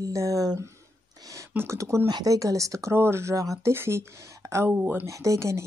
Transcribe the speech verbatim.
ممكن تكون محتاجة لاستقرار عاطفي او محتاجة ان